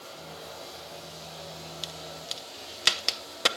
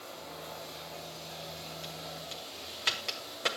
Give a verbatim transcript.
(no speech)